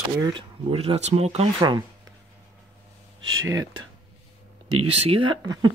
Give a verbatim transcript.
Weird. Where did that smoke come from? Shit. Did you see that?